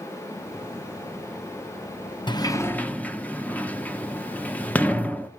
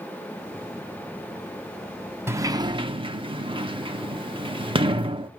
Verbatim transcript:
(no speech)